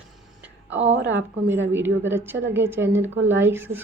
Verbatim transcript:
और आपको मेरा वीडियो अगर अच्छा लगे चैनल को लाइक